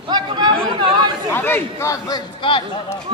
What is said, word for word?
Vai, vai, vai, vai, vai, vai, vai, vai, vai, vai, vai, vai, vai, vai, vai, vai, vai, vai, vai, vai, vai, vai, vai, vai, vai, vai, vai, vai, vai, vai, vai, vai, vai, vai, vai, vai, vai, vai, vai, vai, vai, vai, vai, vai, vai, vai, vai, vai, vai, vai, vai, vai, vai, vai, vai, vai, vai, vai, vai, vai, vai, vai, vai, vai, vai, vai, vai, vai, vai, vai, vai, vai, vai, vai, vai, vai, vai, vai, vai, vai, vai, vai, vai, vai, vai, vai, vai, vai, vai, vai, vai, vai, vai, vai, vai, vai, vai, vai, vai, vai, vai, vai, vai, vai, vai, vai, vai, vai, vai, vai, vai, vai, vai, vai, vai, vai, vai, vai, vai, vai, vai, vai, vai, vai, vai, vai, vai, vai, vai, vai, vai, vai, vai, vai, vai, vai, vai, vai, vai, vai, vai, vai, vai, vai, vai, vai,